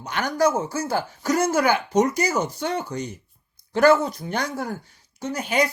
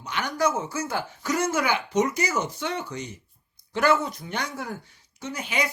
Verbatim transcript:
안 한다고요. 그러니까 그런 거를 볼 기회가 없어요, 거의. 그러고 중요한 거는 그는 해